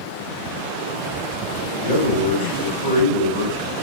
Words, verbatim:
Go.